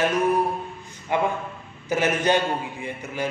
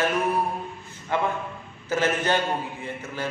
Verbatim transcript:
terlalu apa terlalu jago gitu ya, terlalu